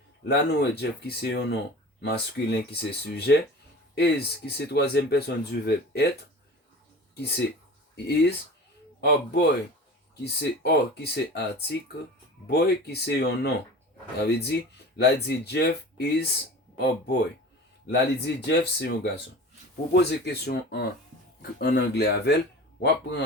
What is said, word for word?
Là, nous, Jeff qui c'est un nom masculin qui c'est sujet. Is qui c'est troisième personne du verbe être. Qui c'est is. A boy qui c'est or qui c'est article. Boy qui c'est un nom. Ça veut dire, là, il dit Jeff is a boy. Là, il dit Jeff c'est un garçon. Pour poser question en, en anglais avec elle, on va prendre